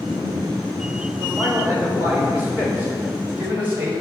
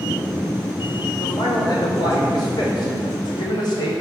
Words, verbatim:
The final end of life is fixed. Given the state